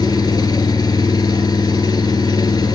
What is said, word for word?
(no speech)